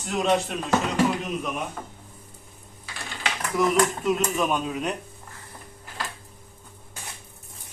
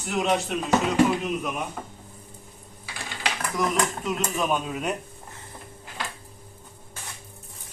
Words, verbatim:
sizi uğraştırmıyor. Şöyle koyduğunuz zaman, kılavuzu tutturduğunuz zaman ürüne